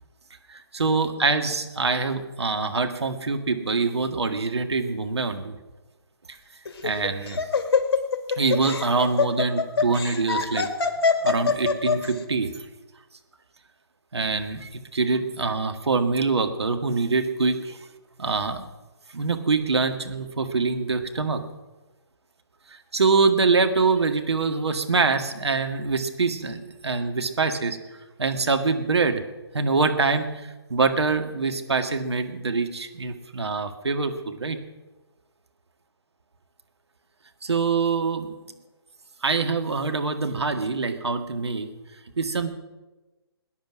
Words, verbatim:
So, as I have uh, heard from few people, it was originated in Mumbai only, and it was around more than two hundred years, like around eighteen fifty, and it created uh, for male worker who needed quick, uh, you know, quick lunch for filling the stomach. So the leftover vegetables were smashed and with spices and with spices and served with bread. And over time, butter with spices made the rich in uh, flavorful, right? So I have heard about the bhaji, like how they make. Is some